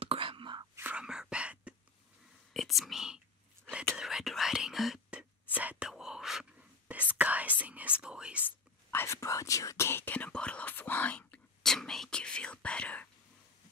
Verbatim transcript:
Grandma from her bed. "It's me, Little Red Riding Hood," said the wolf, disguising his voice. "I've brought you a cake and a bottle of wine to make you feel better.